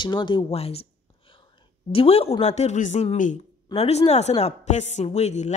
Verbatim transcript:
she not dey wise. The way una take reason me, na reason I say na person wey dey like